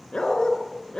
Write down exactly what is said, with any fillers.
(no speech)